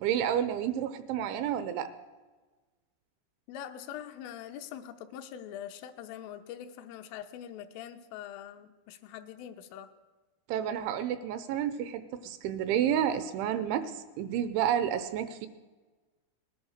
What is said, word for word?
قولي لي الاول، ناويين تروحوا حته معينه ولا لا؟ لا، بصراحة احنا لسه مخططناش الشقة زي ما قلت لك، فاحنا مش عارفين المكان فمش محددين بصراحة. طيب انا هقول لك مثلا في حته في اسكندريه اسمها الماكس، نضيف بقى الاسماك فيه.